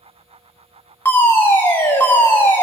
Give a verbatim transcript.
(no speech)